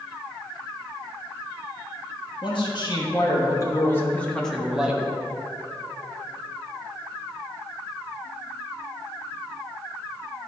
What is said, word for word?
Once she inquired what the girls in his country were like.